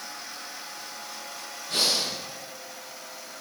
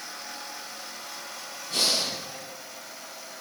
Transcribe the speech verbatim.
(no speech)